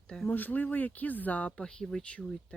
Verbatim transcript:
Можливо, які запахи ви чуєте.